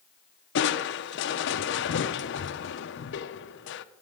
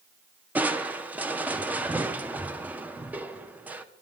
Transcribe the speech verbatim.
(no speech)